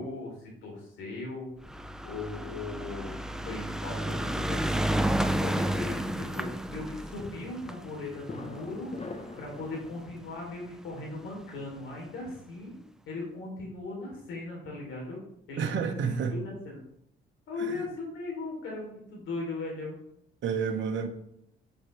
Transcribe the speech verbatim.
ou se torceu, ou, ou eu subi um borboleta no muro para poder continuar meio que correndo, mancando. Ainda assim, ele continuou na cena, tá ligado? Ele continuou na cena. Eu olhei assim, meu irmão, o cara é muito doido, velho. É, mano,